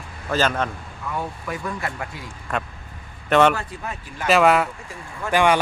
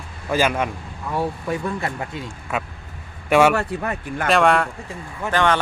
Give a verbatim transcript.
เอายันอันเอาไปเบิ่งกันบัดที่นี่ครับแต่ว่าแต่ว่าแต่ว่า